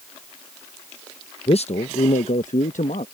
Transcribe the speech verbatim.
Bristol we may go through tomorrow.